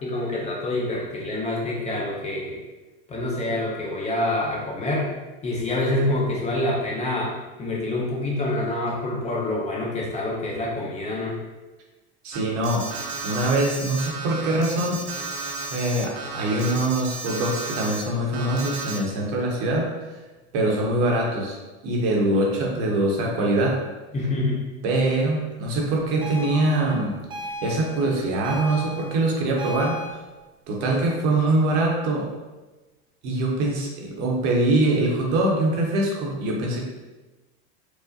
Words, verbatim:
y como que trato de invertirle más de que a lo que, pues no sé, a lo que voy a, a comer. Y sí, a veces como que sí vale la pena invertirle un poquito, no nada más por, por lo bueno que está lo que es la comida, ¿no? Sí, no. Una vez, no sé por qué razón, eh, hay unos hot dogs que también son muy famosos en el centro de la ciudad, pero son muy baratos y de dudosa, de dudosa calidad. Pero no sé por qué tenía esa curiosidad, no sé por qué los quería probar. Total que fue muy barato y yo pensé, o pedí el hot dog y un refresco, y yo pensé,